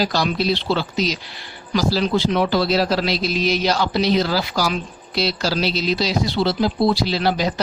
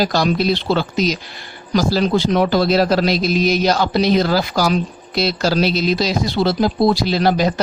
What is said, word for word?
काम के लिए उसको रखती है, मसलन कुछ नोट वगैरह करने के लिए या अपने ही रफ़ काम के करने के लिए, तो ऐसी सूरत में पूछ लेना बेहतर